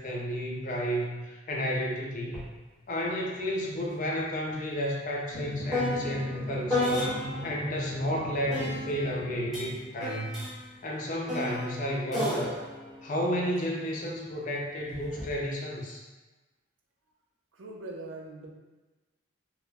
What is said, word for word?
family, pride, and identity. And it feels good when a country respects its ancient culture and does not let it fade away with time. And sometimes I wonder how many generations protected those traditions. True, brother, and the